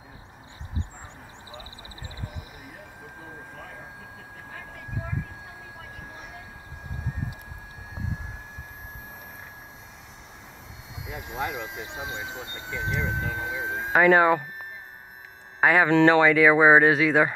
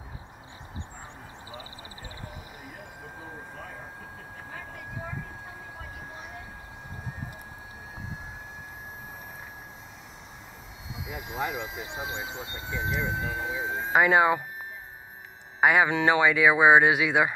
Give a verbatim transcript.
Yeah, glider up there somewhere. Of course, I can't hear it. I don't know where it is. I know. I have no idea where it is either.